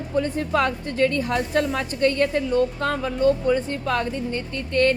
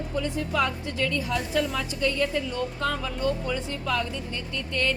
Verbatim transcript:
police ਵਿਭਾਗ 'ਚ ਜਿਹੜੀ ਹਲਚਲ ਮਚ ਗਈ ਹੈ ਤੇ ਲੋਕਾਂ ਵੱਲੋਂ ਪੁਲਿਸ ਵਿਭਾਗ ਦੀ ਨੀਤੀ ਤੇ